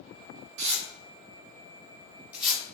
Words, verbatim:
(no speech)